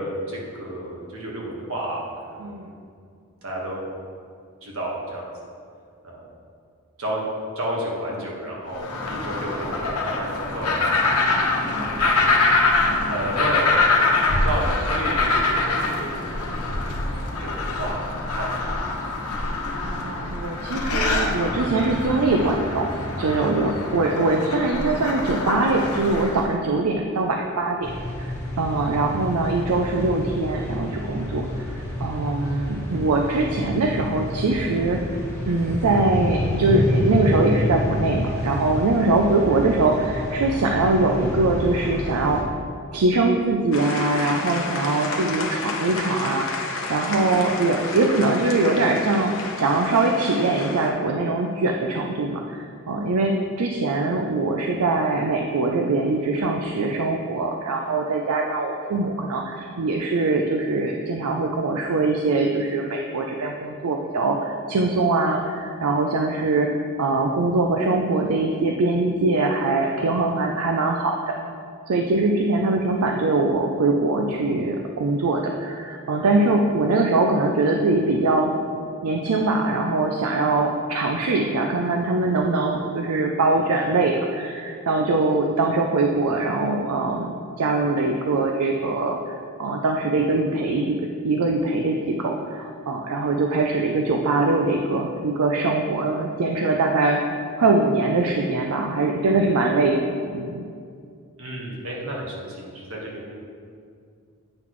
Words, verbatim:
这个九九六文化，嗯，大家都知道这样子，呃，朝朝九晚九，然后一周六日，之前是租赁活动，九九六，我我现在应该算是九八六，就是我早上九点到晚上八点，嗯，然后呢，一周是六天，然后去工作。嗯，我之前的时候其实，嗯，在就是那个时候也是在国内嘛，然后那个时候回国的时候是想要有一个就是想要提升自己啊，然后想要自己闯一闯啊，然后也也可能就是有点像想要稍微体验一下我那种卷的程度嘛。嗯，因为之前我是在美国这边一直上学生活，然后再加上我父母可能也是就是经常会跟我说一些就是美国这边工作比较轻松啊，然后像是呃工作和生活的一些边界还平衡还还蛮好的，所以其实之前他们挺反对我回国去工作的。嗯，但是我那个时候可能觉得自己比较年轻吧，然后想要尝试一下，看看他们能不能就是把我卷累了，然后就当时回国，然后呃加入了一个这个呃当时的一个育培一个一个育培的机构，呃，然后就开始了一个九八六的一个一个生活，坚持了大概快五年的时间吧，还是真的是蛮累的。嗯，哎，那很神奇，是在这里